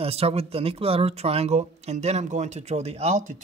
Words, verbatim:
uh, start with an equilateral triangle, and then I'm going to draw the altitude.